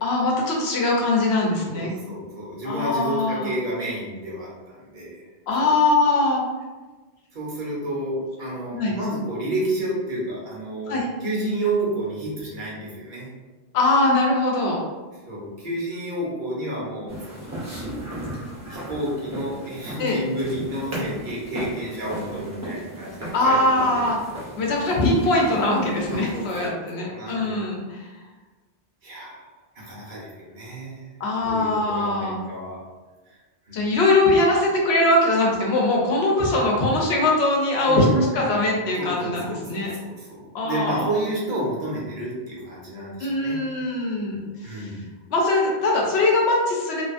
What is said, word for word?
ああ、またちょっと違う感じなんですね。そうそうそう。自分は自動車ああ。系がメインではあったんで。ああ。そうすると、あの、はい。まずこう履歴書っていうか、あの、はい。求人要項にヒットしないんですよね。ああ、なるほど。そう、求人要項にはもう、その、飛行機のエンええ。ジン部品の点検経験者を求むみたいな感じで書いてあって。ああ、めちゃくちゃピンポイントなわけですね、そうそうそうやってね。そう。なんでうん。いや、なかなかですよね。どういうところが入るああ。かは。うじゃ、ん。色々やらせてくれるわけじゃなくて、もうもうこの部署のこの仕事に合う人しかダメっていうそう感じなんでそうそうそうすね。そうそう。で、ま、ああ。そういう人を求めてるっていう感じなんでうしょうね。ーん。うん。ま、それで、ただそれがマッチすれ